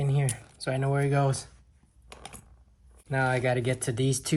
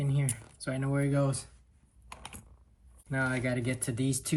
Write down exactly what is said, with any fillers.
in here so I know where it goes. Now I gotta get to these two.